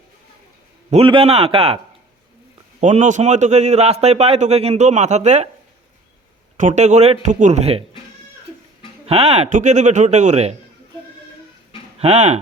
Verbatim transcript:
ভুলবে না কাক। অন্য সময় তোকে যদি রাস্তায় পায় তোকে কিন্তু মাথাতে ঠোঁটে করে ঠুকুরবে, হ্যাঁ ঠুকে দেবে ঠোঁটে করে, হ্যাঁ।